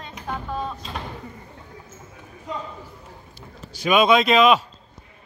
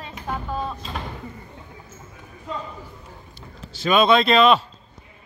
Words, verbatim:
島岡行けよ。